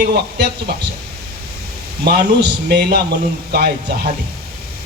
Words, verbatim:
एक वाक्याच भाषा, माणूस मेला म्हणून काय झाले.